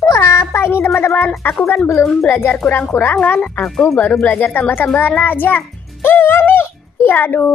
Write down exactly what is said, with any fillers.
Wah, apa ini teman-teman? Aku kan belum belajar kurang-kurangan. Aku baru belajar tambah-tambahan aja. Iya nih. Ya aduh.